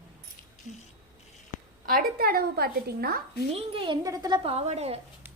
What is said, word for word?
அடுத்த அளவு பார்த்துட்டிங்கன்னா நீங்கள் எந்த இடத்துல பாவாடை